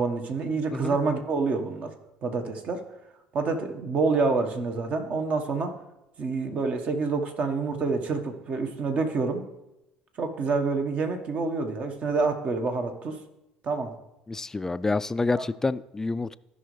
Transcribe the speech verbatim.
Onun içinde iyice kızarma gibi oluyor bunlar patatesler. Patates bol yağ var içinde zaten. Ondan sonra böyle sekiz dokuz tane yumurtayı da çırpıp üstüne döküyorum. Çok güzel böyle bir yemek gibi oluyordu ya. Üstüne de at böyle baharat, tuz. Tamam. Mis gibi abi. Aslında gerçekten yumurta